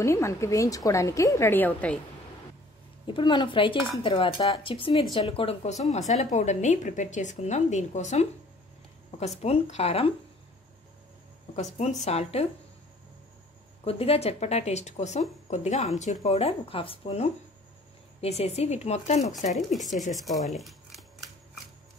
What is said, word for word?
మనకి వేయించుకోవడానికి రెడీ అవుతాయి. ఇప్పుడు మనం ఫ్రై చేసిన తర్వాత చిప్స్ మీద చల్లుకోవడం కోసం మసాలా పౌడర్ని ప్రిపేర్ చేసుకుందాం. దీనికోసం ఒక స్పూన్ కారం, ఒక స్పూన్ సాల్ట్, కొద్దిగా చట్పటా టేస్ట్ కోసం కొద్దిగా ఆమ్చూర్ పౌడర్ ఒక హాఫ్ స్పూను వేసేసి వీటి మొత్తాన్ని ఒకసారి మిక్స్ చేసేసుకోవాలి.